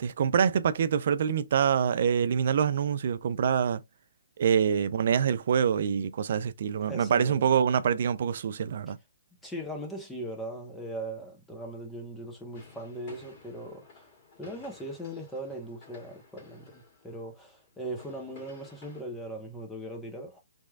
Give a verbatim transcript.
te compras este paquete, oferta limitada, eh, elimina los anuncios, compra eh, monedas del juego y cosas de ese estilo. Me, me parece un poco Exactamente. una práctica un poco sucia, la verdad. Sí, realmente sí, ¿verdad? Eh, realmente yo, yo no soy muy fan de eso, pero, pero es así, ese es el estado de la industria actualmente. Pero eh, fue una muy buena conversación, pero ya ahora mismo me tengo que retirar.